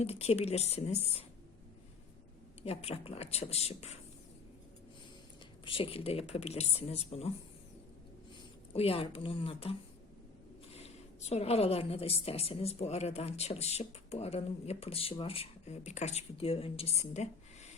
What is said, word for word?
dikebilirsiniz. Yapraklar çalışıp bu şekilde yapabilirsiniz bunu. Uyar bununla da. Sonra aralarına da isterseniz bu aradan çalışıp, bu aranın yapılışı var birkaç video öncesinde.